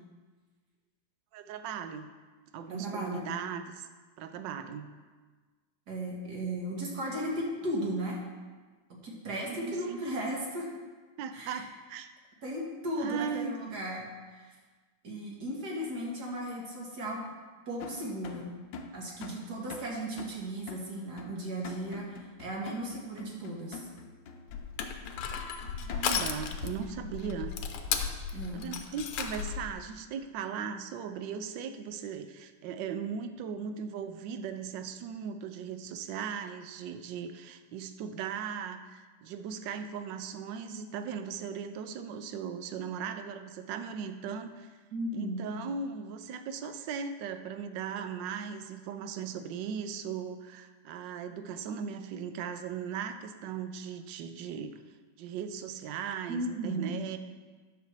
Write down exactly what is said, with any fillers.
Para trabalho. Algumas comunidades para trabalho. É, é, o Discord ele tem tudo, né? O que presta e o que não presta. Tem tudo naquele lugar. E infelizmente é uma rede social pouco segura. Acho que de todas que a gente utiliza assim, no dia a dia, é a menos segura de todas. É, eu não sabia. É. Tem que conversar, a gente tem que falar sobre. Eu sei que você é, é muito, muito envolvida nesse assunto de redes sociais, de, de estudar, de buscar informações. E tá vendo, você orientou o seu, o seu, seu namorado, agora você tá me orientando. Uhum. Então, você é a pessoa certa para me dar mais informações sobre isso, a educação da minha filha em casa na questão de, de, de, de redes sociais, uhum. internet.